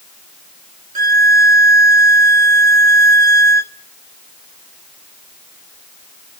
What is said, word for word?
(no speech)